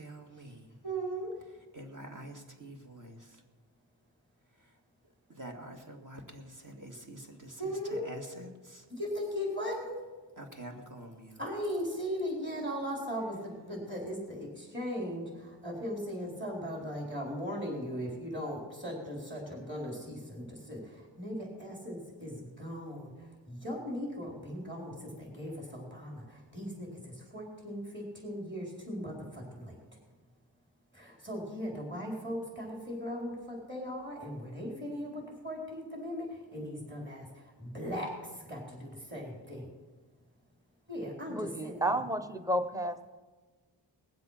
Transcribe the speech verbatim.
tell me in my Ice-T voice that Arthur Watkins sent a cease and desist to Essence? You think he would? Okay, I'm going mute. I ain't seen it yet. All I saw was the, but the, it's the exchange of him saying something about like, I'm warning you if you don't such and such, I'm gonna cease and desist. Nigga, Essence is gone. Your Negro been gone since they gave us Obama. These niggas is fourteen, fifteen years too motherfucking late. So yeah, the white folks gotta figure out who the fuck they are and where they fit in with the fourteenth Amendment, and these dumbass blacks got to do the same thing. Yeah, I'm just saying. I don't want you to go past